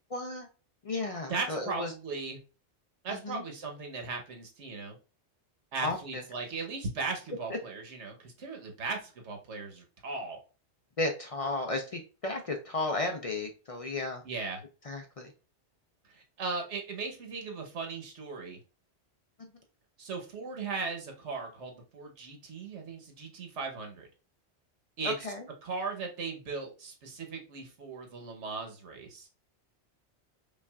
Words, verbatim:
What? Yeah, so That's it was probably that's Mhm. probably something that happens to, you know, Often. athletes, like, at least basketball players, you know, 'cause typically basketball players are tall. They're tall, uh, see, Shaq is tall and big, so yeah, Yeah. exactly. Uh, it it makes me think of a funny story. Mhm. So Ford has a car called the Ford GT, I think it's the GT five hundred. It's Okay. a car that they built specifically for the Le Mans race.